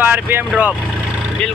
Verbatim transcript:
RPM drop